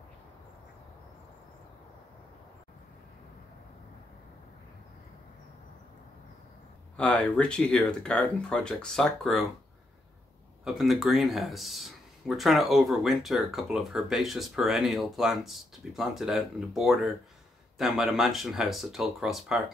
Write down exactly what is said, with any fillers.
Hi, Richie here, the garden project Sacro up in the greenhouse. We're trying to overwinter a couple of herbaceous perennial plants to be planted out in the border down by the mansion house at Tollcross Park.